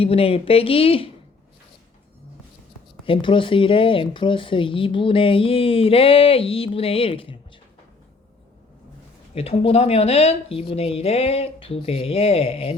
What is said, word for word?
이분의 일 빼기 n 플러스 일에 n 플러스 이분의 일에 이분의 일 이렇게 되는 거죠. 통분하면은 이분의 일에 두 배의 n